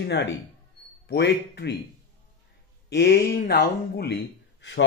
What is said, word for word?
dictionary, poetry এই নাউনগুলি